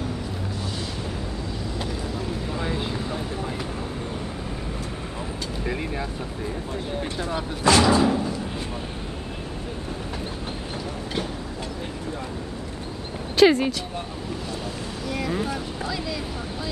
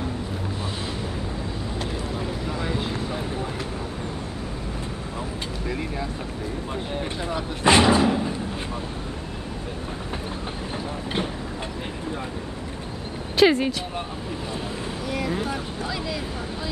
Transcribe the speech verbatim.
Pe linia asta se este și pe cealaltă se este. Ce zici? E foarte... O idee foarte...